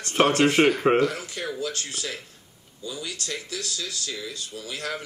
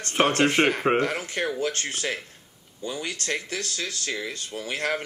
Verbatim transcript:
Talk your shit, Chris. I don't care what you say. When we take this shit serious, when we have